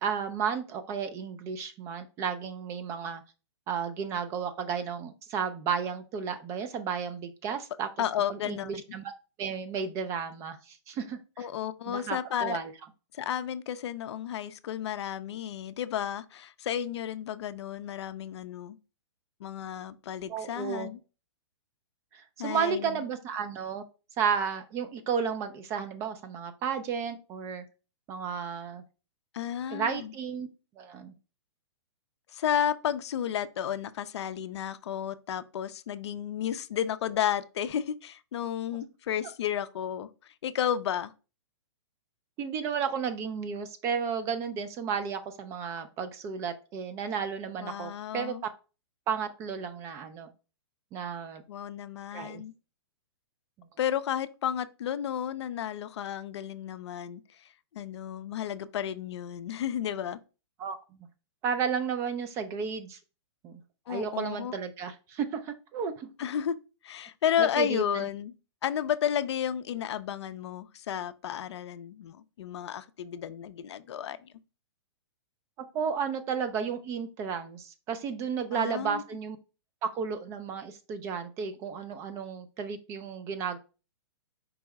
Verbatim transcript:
ah, month o kaya English month laging may mga, ah, ginagawa kagaya ng sa Bayang Tula ba 'yun, sa Bayang Bigkas tapos Oo, kapag English gano'n. naman may may drama. Oo, sa pa Nakakatuwa lang. sa amin kasi noong high school marami, eh, 'di ba? Sa inyo rin ba gano'n, maraming ano, mga Oo. paligsahan? Sumali ka na Ay. ba sa ano, sa yung ikaw lang mag-isa halimbawa sa mga pageant or mga Ah. writing, gano'n? Sa pagsulat, oo, nakasali na ako tapos naging muse din ako dati nung first year ako. Ikaw ba? Hindi naman ako naging muse, pero gano'n din sumali ako sa mga pagsulat, eh, nanalo naman ako. Pero Wow. pa pangatlo lang na ano, na Wow prize. naman. Pero kahit pangatlo 'no, nanalo ka ang galing naman. Ano, mahalaga pa rin 'yun, 'di ba? Oo, para lang naman 'yun sa grades. Hmm, ayoko naman Oo. talaga. Pero Napilitan. ayun, ano ba talaga yung inaabangan mo sa paaralan mo, yung mga aktibidad na ginagawa niyo? Ako ano talaga yung intrams, kasi dun Ah. naglalabasan yung pakulo ng mga estudyante, kung ano-anong trip yung ginag